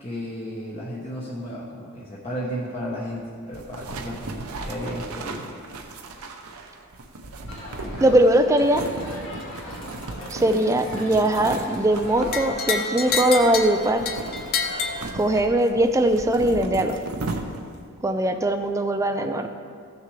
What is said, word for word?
que la gente no se mueva, como que se para el tiempo para la gente, pero para ti no. Lo primero que haría sería viajar de moto de aquí a mi pueblo a Valledupar, coger diez televisores y venderlos cuando ya todo el mundo vuelva de nuevo.